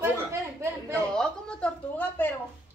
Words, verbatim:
Esperen, esperen, esperen. No, como tortuga, pero...